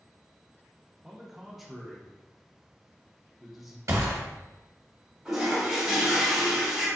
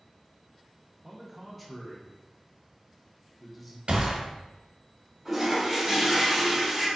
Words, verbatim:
On the contrary, the disease